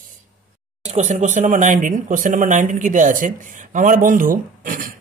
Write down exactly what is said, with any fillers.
question question number nineteen question number nineteen কি দেওয়া আছে, আমার বন্ধু